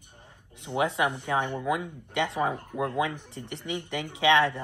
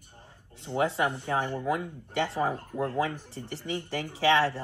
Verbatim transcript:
So what's up, guys? We're going. That's why we're going to Disney, then Canada.